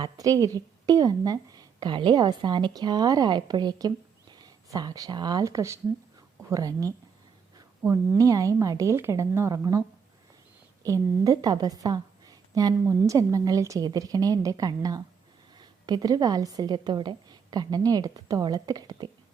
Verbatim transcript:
രാത്രി ഇരുട്ടി വന്ന് കളി അവസാനിക്കാറായപ്പോഴേക്കും സാക്ഷാൽ കൃഷ്ണൻ ഉറങ്ങി. ഉണ്ണിയായി മടിയിൽ കിടന്നുറങ്ങണു. എന്ത് തപസ്സാ ഞാൻ മുൻ ജന്മങ്ങളിൽ ചെയ്തിരിക്കണേ എൻ്റെ കണ്ണ. പിതൃവാത്സല്യത്തോടെ കണ്ണനെ എടുത്ത് തോളത്ത് കിടത്തി.